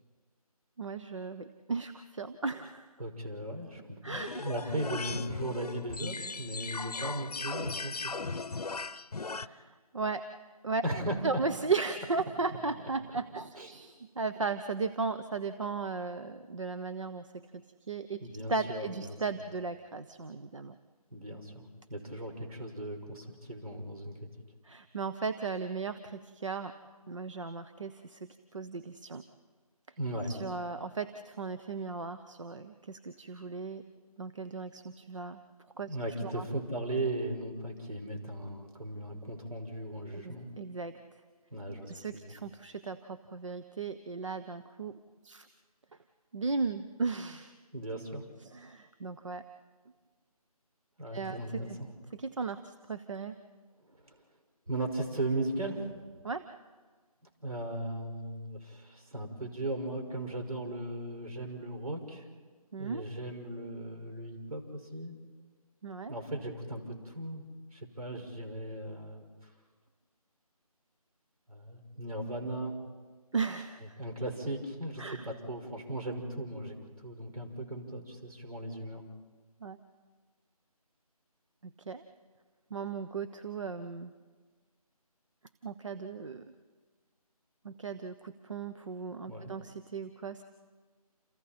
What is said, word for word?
Ouais, je oui, je confirme. Donc heu, ouais, je comprends. Mais après, il respecte toujours l'avis des autres, mais il veut pas non plus, heu, faire ce qu'il veut. Ouais, ouais, je confirme aussi. Enfin, ça dépend ça dépend, heu, de la manière dont c'est critiqué et du Bien stade et sûr, du bien stade sûr. de la création, évidemment. Bien sûr. Il y a toujours quelque chose de constructif dans dans une critique. Mais en fait, heu, les meilleurs critiqueurs, moi j'ai remarqué, c'est ceux qui te posent des questions Mouais. sur, heu, en fait, qui te font un effet miroir sur, heu, qu'est-ce que tu voulais? Dans quelle direction tu vas? Pourquoi tu Ouais, qui te font parler et non pas qui émettent un comme un compte rendu ou un Ex jugement. exact. Ouais, je vois C'est ce que ceux tu veux qui te dire. font toucher ta propre vérité et là, d'un coup, bim! Bien sûr. Donc ouais. Ouais, Et heu, très c'est c'est intéressant. c'est qui ton artiste préféré? Mon artiste, heu, musical? Ouais. Heu, c'est un peu dur. Moi, comme j'adore le j'aime le rock Mmh et mh. j'aime le le hip-hop aussi. Mais en Ouais. fait, j'écoute un peu de tout. Je sais pas, je dirais, heu, heu, Nirvana, un un classique, je sais pas trop. Franchement, j'aime tout moi, j'écoute tout, donc un peu comme toi, tu sais, suivant les humeurs. Ouais. OK. Moi, mon go to, hem en cas de en cas de coup de pompe ou un peu Ouais. d'anxiété ou quoi, c